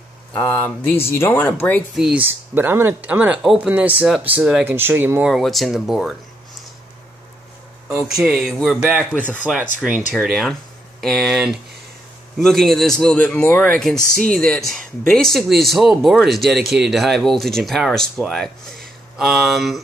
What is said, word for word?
Um, these you don't want to break these, but I'm gonna I'm gonna open this up so that I can show you more of what's in the board. Okay, we're back with the flat screen teardown, and looking at this a little bit more, I can see that basically this whole board is dedicated to high voltage and power supply. Um,